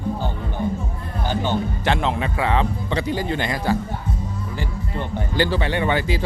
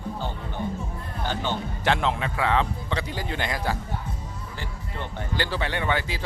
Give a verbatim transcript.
หน่องหรอจันหน่องจันหน่องนะครับปกติเล่นอยู่ไหนฮะจันเล่นทั่วไปเล่นทั่วไปเล่นวาไรตี้